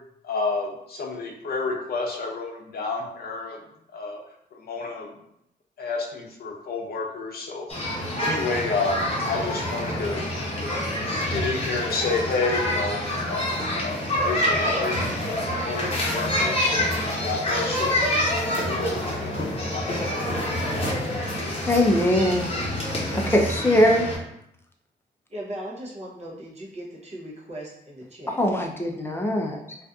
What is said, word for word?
uh, some of the prayer requests. I wrote them down there. Uh, Ramona asked me for co-workers. So anyway, uh, I just wanted to get in here and say, hey, you know, Amen. Okay, Sarah. Yeah, Val, I just want to know, did you get the two requests in the chat? Oh, I did not.